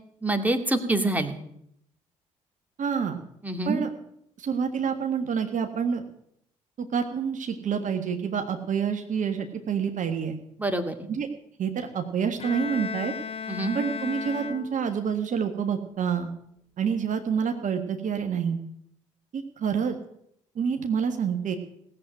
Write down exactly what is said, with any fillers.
मध्ये चुकी झाली. हां. हं, हं. पण सुरुवातीला आपण म्हणतो ना, की आपण चुकातून शिकलं पाहिजे किंवा अपयश ही यशाची पहिली पायरी आहे. बरोबर आहे. म्हणजे हे तर अपयश तर नाही म्हणता येत, हं, पण हं. तुम्ही जेव्हा तुमच्या आजूबाजूचे लोकं बघता आणि जेव्हा तुम्हाला कळतं, की अरे नाही, की खरंच मी तुम्हाला सांगते